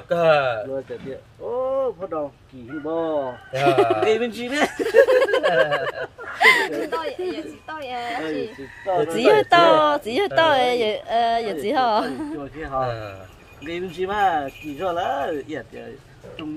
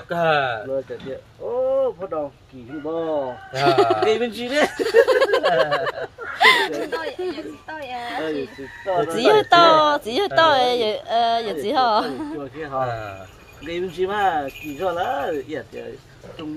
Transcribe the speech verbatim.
Cơ. Rồi chạy tiện. Ô, bắt đầu kỳ như bò. Gây bên gì đấy? Chỉ hơi to, chỉ hơi to, giờ chỉ hò. Gây bên gì mà kỳ cho là yết